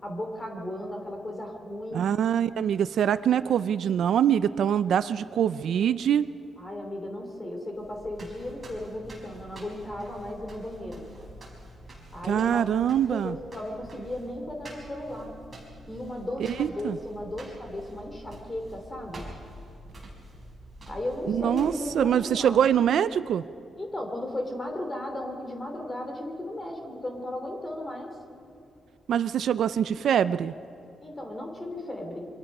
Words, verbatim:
a boca aguando, aquela coisa ruim. Ai, amiga, será que não é Covid, não, amiga? Tá um andaço de Covid. Ai, amiga, não sei. Eu sei que eu passei o dia inteiro vomitando. Eu não aguentava mais ir no banheiro. Aí, caramba! Eu não conseguia nem pegar no celular. E uma dor de Eita. cabeça, uma dor de cabeça, uma enxaqueca, sabe? Aí eu não sei. Nossa, mas você chegou aí no médico? Então, quando foi de madrugada, ontem de madrugada, eu tive que ir no médico, porque eu não estava aguentando mais. Mas você chegou a sentir febre? Então, eu não tive febre.